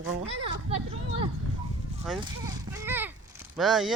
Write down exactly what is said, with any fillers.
Ano, patron mo. Ano? Ano?